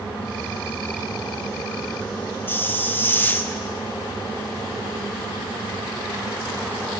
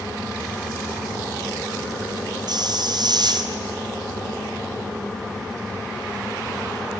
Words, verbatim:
(no speech)